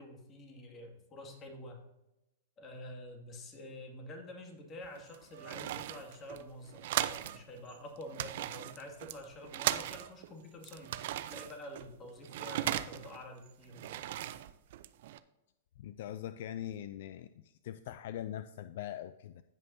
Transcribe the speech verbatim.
وفي فرص حلوة. آه، بس آه، المجال ده مش بتاع الشخص اللي عايز يطلع يشتغل موظف، مش هيبقى أقوى مرتب. لو أنت عايز تطلع تشتغل موظف لا تخش كمبيوتر ساينس، تلاقي بقى التوظيف فيها مرتبه أعلى بكتير. انت قصدك يعني ان تفتح حاجة لنفسك بقى او كده؟